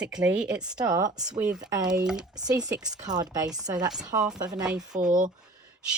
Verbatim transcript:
realistically, it starts with a C six card base, so that's half of an A four